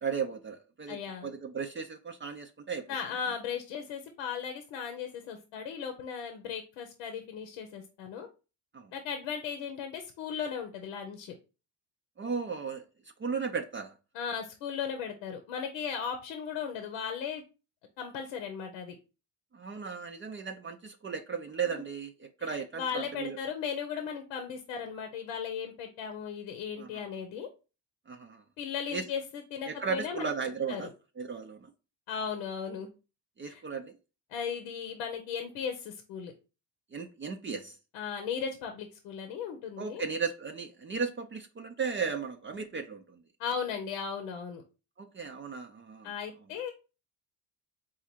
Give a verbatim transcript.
Ready అయిపోతారు. కొద్ది yeah! కొద్దిగా బ్రష్ చేసేసుకొని స్నానం చేసుకుంటే స్నా అయిపోతుంది. ఆ! బ్రష్ చేసేసి, పాలు తాగి, స్నానం చేసేసొస్తాడు. ఈ లోపున బ్రేక్‌ఫాస్ట్ అది ఫినిష్ చేసేస్తాను. అవును. నాకు అడ్వాంటేజ్ ఏంటంటే స్కూల్లోనే ఉంటది లంచ్. ఓహ్! స్కూల్లోనే పెడతారా? ఆ! స్కూల్లోనే పెడతారు. మనకి ఆప్షన్ గూడా ఉండదు. వాళ్ళే కంపల్సరీ అన్నమాట అది. అవునా! నిజంగా ఇదంటే మంచి స్కూల్ ఎక్కడ వినలేదండి. ఎక్కడ ఎట్లాంటి వాళ్ళే అంటే మీరు పెడతారు. మెనూ గూడా మనకి పంపిస్తారనమాట. ఇవాళ ఏం పెట్టాము, ఇది ఏంటి ఆహా! అనేది. ఆహాహా! పిల్లలు ఏ స్ ఇన్‌కేస్ ఎక్కడండి తినకపోయినా స్కూల్ మనకు అది హైదరాబాదా? చెప్తారు. హైదరాబాద్‌లోనా? అవును. అవును. ఏ స్కూలండి? ఆహ్, ఇది మనకి ఎన్‌పీఎస్ స్కూల్. ఎన్ ఎన్‌పీఎస్. ఆ! నీరజ్ పబ్లిక్ స్కూల్ అని ఉంటుంది. ఓకే. నీరజ్ నీ నీరజ్ పబ్లిక్ స్కూల్ అంటే మనకు అమీర్పేటలో ఉంటుంది. అవునండి. అవునవును. ఓకే. అవునా! ఆ! ఆ! అయితే అవును.